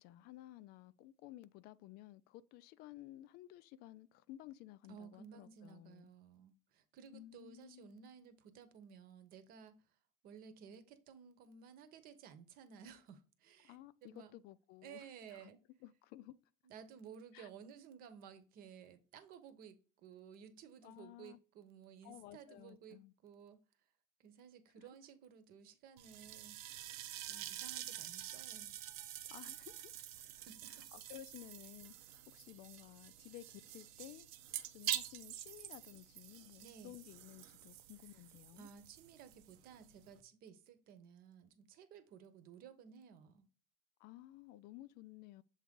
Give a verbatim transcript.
진짜 하나하나 꼼꼼히 보다 보면 그것도 시간 한두 시간 금방 어 지나간다고 금방 하더라고요. 지나가요. 그리고 또 음. 사실 온라인을 보다 보면 내가 원래 계획했던 것만 하게 되지 않잖아요. 아 근데 이것도 막 보고 예. 저것도 보고. 나도 모르게 어느 순간 막 이렇게 딴 거 보고 있고 유튜브도 보고 아. 있고 뭐 어 인스타도 맞아요, 보고 맞아요. 있고 그 사실 그런 식으로도 시간을 좀 이상하게 많이 써요. 아. 아 그러시면은 혹시 뭔가 집에 계실 때 좀 하시는 취미라든지 뭐 그런 네. 게 있는지도 궁금한데요. 아 취미라기보다 제가 집에 있을 때는 좀 책을 보려고 노력은 해요. 아 어 너무 좋네요.